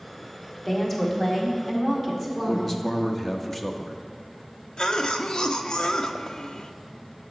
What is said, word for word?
Bands were playing and rockets What does flying. farmer have for supper?